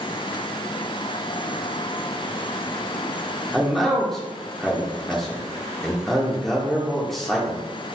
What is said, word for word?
I'm out, cried the Professor, in ungovernable excitement.